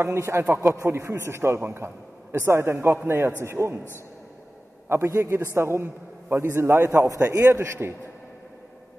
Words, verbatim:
nicht einfach Gott vor die Füße stolpern kann. Es sei denn, Gott nähert sich uns. Aber hier geht es darum, weil diese Leiter auf der Erde steht,